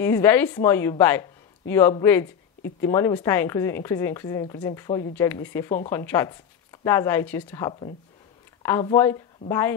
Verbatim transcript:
it's very small you buy, you upgrade, it, the money will start increasing, increasing, increasing, increasing before you check this phone contract. That's how it used to happen. Avoid buying